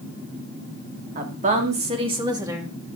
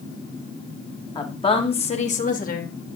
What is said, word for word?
A bum city solicitor.